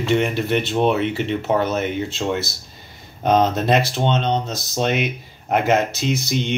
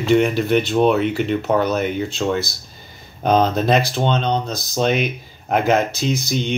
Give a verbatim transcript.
do individual or you can do parlay, your choice. Uh, the next one on the slate, I got T C U